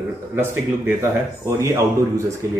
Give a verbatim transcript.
rustic look देता है और ये आउटडोर यूजर्स के लिए